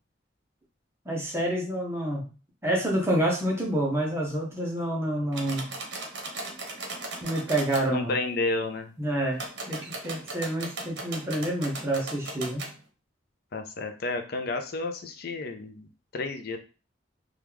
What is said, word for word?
As séries não, não... Essa do Fangástico é muito boa, mas as outras não, não, não, não me pegaram. Não prendeu, né? É, tem que, tem que ser muito, tem que me prender muito pra assistir, né? Tá certo. É, o Cangaço eu assisti três dias.